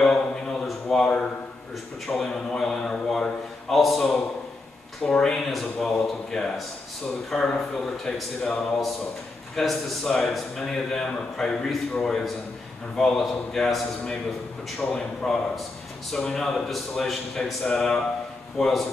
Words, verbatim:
And we know there's water, there's petroleum and oil in our water. Also, chlorine is a volatile gas, so the carbon filter takes it out also. Pesticides, many of them are pyrethroids and, and volatile gases made with petroleum products. So we know that distillation takes that out, boils the